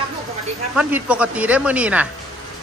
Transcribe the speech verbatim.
ลูกสวัสดีครับมันผิดปกติได้มื้อนี้น่ะ